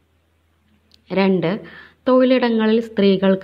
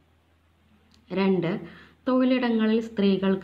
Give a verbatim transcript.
രണ്ട്, തൊഴിലിടങ്ങളിൽ സ്ത്രീകൾക്ക്